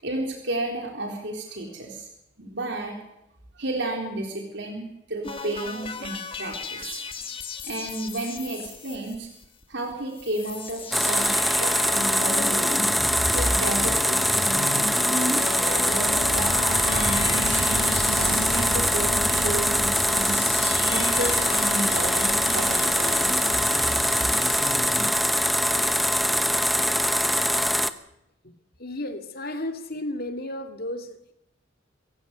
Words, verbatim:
even scared of his teachers. But he learned discipline through pain and practice. And when he explains how he came out of school and everything, his father continues to work hard and continue to go through his son, not just in learning but in Yes, I have seen many of those